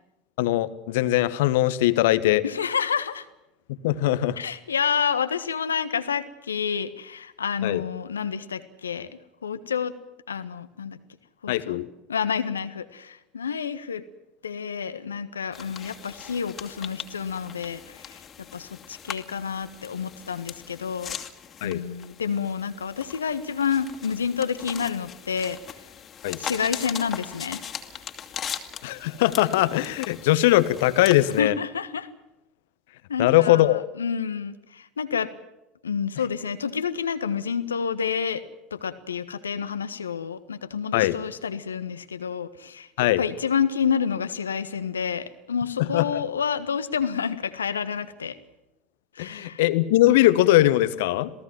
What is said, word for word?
あの、全然反論していただいて。いやー、私もなんかさっき、あはい。の、何でしたっけ、包丁、あの、なんだっけ、包丁。ナイフ。うわ、ナイフ、ナイフ。ナイフって、なんか、うん、やっぱ火を起こすの必要なので、やっぱそっち系かなって思ってたんですけど、はい。でもなんか私が一番無人島で気になるのってはい。紫外線なんですね。助手力高いですね。なんなるほか、ど。うん、なんか、うん、そうですね。時々なんか無人島でとかっていう家庭の話をなんか友はい。達としたりするんですけど、やっぱはい。一番気になるのが紫外線で、もうそこはどうしてもなんか変えられなくて。え、生き延びることよりもですか？